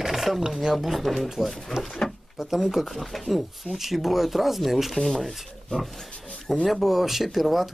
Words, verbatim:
и самую необузданную тварь. Потому как, ну, случаи бывают разные, вы же понимаете. У меня была вообще перватка.